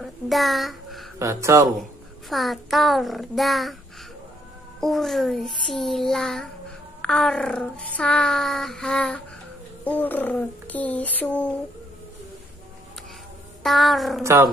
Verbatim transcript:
da fatar fatar da ursila arsaha urkisu tar tar